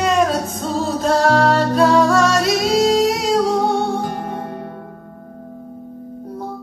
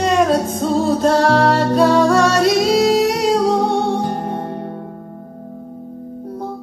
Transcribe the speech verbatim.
Отсюда говорит.